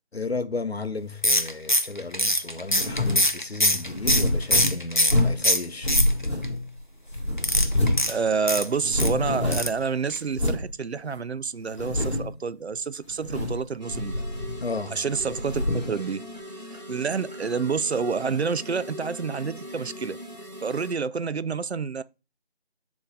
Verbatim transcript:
ايه رايك بقى يا معلم في تشابي الونسو؟ هل متحمس للسيزون الجديد ولا شايف انه هيخيش؟ آه بص، هو انا انا انا من الناس اللي فرحت في اللي احنا عملناه الموسم ده، اللي هو صفر ابطال، آه، صفر صفر بطولات الموسم ده، اه. عشان الصفقات اللي حصلت دي. لان احنا بص، هو عندنا مشكله، انت عارف ان عندنا تيكا مشكله. فاوريدي لو كنا جبنا مثلا